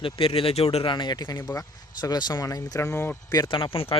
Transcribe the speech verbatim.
पेरलेलं जेवढं रान आहे या ठिकाणी बघा सगळं समान आहे मित्रांनो. पेरताना पण काळजी